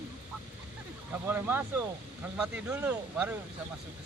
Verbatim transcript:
Nggak boleh masuk, harus mati dulu, baru bisa masuk.